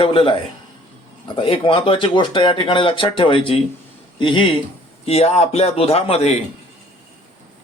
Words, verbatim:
ठेवलेला आहे. आता एक महत्त्वाची गोष्ट या ठिकाणी लक्षात ठेवायची ती ही की या आपल्या दुधामध्ये